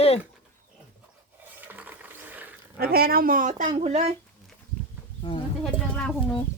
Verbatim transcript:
ไอแพนเอาหมอตั้งคุณเลยหนูจะเห็นเรื่องราวของหนู